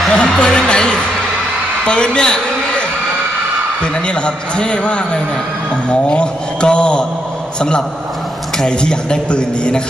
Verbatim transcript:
ปืนไหนปืนเนี่ยปืนอันนี้เหรอครับเท่มากเลยเนี่ยอ๋อก็สำหรับใครที่อยากได้ปืนนี้นะครับ